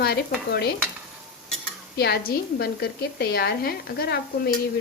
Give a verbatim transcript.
हमारे पकौड़े प्याजी बनकर के तैयार हैं। अगर आपको मेरी